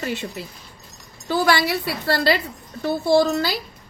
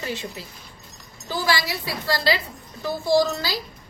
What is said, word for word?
Free shipping. Two bangles six hundred, two four ఉన్నాయి,